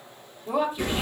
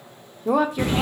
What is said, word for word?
Throw up your hand.